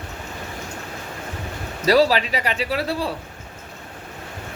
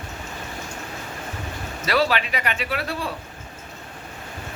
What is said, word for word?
দেবো বাটিটা কাছে করে দেবো।